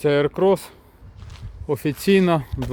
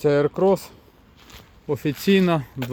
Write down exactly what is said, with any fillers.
Це Aircross офіційно